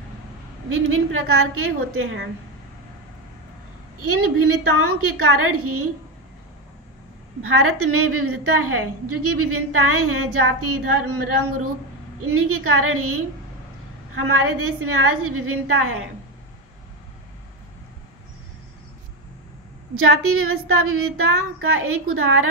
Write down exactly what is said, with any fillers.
भिन्न भिन्न प्रकार के होते हैं। इन भिन्नताओं के कारण ही भारत में विविधता है। जो कि विभिन्नताएं हैं, जाति, धर्म, रंग, रूप, इन्हीं के कारण ही हमारे देश में आज विभिन्नता है। जाति व्यवस्था विविधता का एक उदाहरण